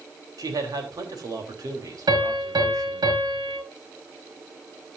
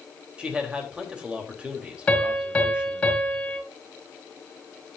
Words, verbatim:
She had had plentiful opportunities for observation and